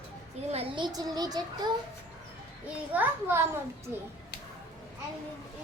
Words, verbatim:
ఇది మళ్ళీ చిల్లీ చెట్టు, ఇదిగో వామొచ్చి. అండ్